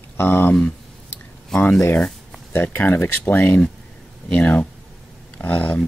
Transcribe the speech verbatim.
um, on there that kind of explain, you know, um,